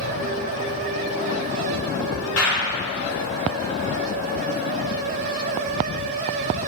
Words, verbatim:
(no speech)